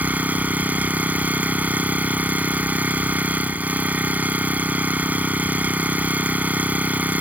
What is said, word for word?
(no speech)